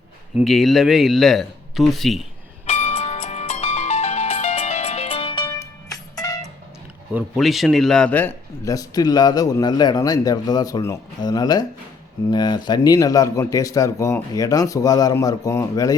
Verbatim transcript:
இங்கே இல்லவே இல்லை தூசி. ஒரு பொல்யூஷன் இல்லாத, டஸ்ட் இல்லாத ஒரு நல்ல இடம்னா இந்த இடத்த தான் சொல்லணும். அதனால் தண்ணி நல்லாயிருக்கும், டேஸ்ட்டாக இருக்கும், இடம் சுகாதாரமாக இருக்கும், விலை